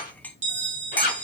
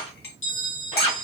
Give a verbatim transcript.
(no speech)